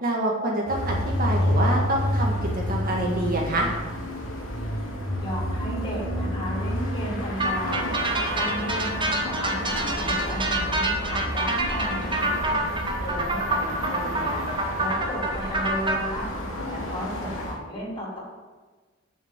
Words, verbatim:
เราอะควรจะต้องอธิบายหรือว่าต้องทำกิจกรรมอะไรดีอะคะอยากให้เด็กนะคะเล่นเกมกันก่อนการเล่นของอาหารในการเรียนรู้ทักษะการเรียนรู้แต่ละคนเนี่ยเราฝึกกันเลยแล้วก็ส่วนของเล่นต่อ